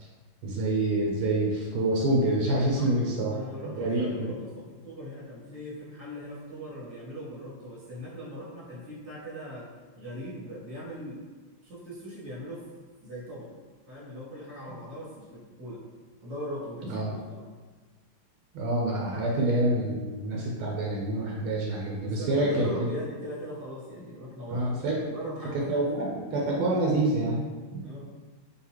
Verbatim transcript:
زي زي في كرواسون كده، مش عارف اسمه ايه الصراحه، جربت غريب كده. جربته في اكتوبر هنا، كان في في محل هنا في اكتوبر بيعمله وجربته، بس هناك لما رحنا كان في بتاع كده غريب بيعمل. شفت السوشي بيعمله في زي طبق، فاهم؟ اللي هو كل حاجه على بعضها بس مش متقفوله. ده جربته ما كانش حلو اه الصراحه. اه بقى حاجات اللي هي الناس التعبانه دي ما بحبهاش يعني، بس بس انا هي قلت كده. اجرب يعني، كده كده خلاص يعني، رحنا اه ورحنا بس هي جرب حاجه كانت جديده. أجواء- كانت اجواء لذيذه يعني. اه